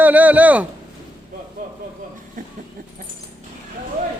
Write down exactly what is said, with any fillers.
เร็วเร็ว